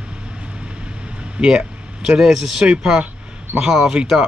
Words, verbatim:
Yeah, so there's a Super Mojave duck